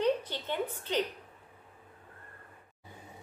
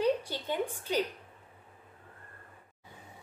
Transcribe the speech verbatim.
chicken strip.